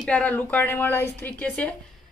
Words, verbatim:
प्यारा लुक आने वाला है इस तरीके से।